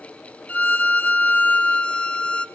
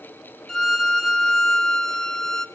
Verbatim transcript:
(no speech)